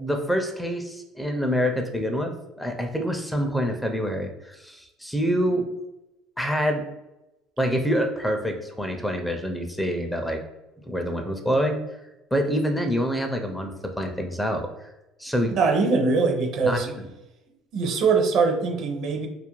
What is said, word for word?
The first case in America to begin with, I, I think it was some point in February. So you had, like, if you had perfect twenty twenty vision, you'd see that, like, where the wind was blowing. But even then, you only had like a month to plan things out. So Not even really, not because even. you sort of started thinking maybe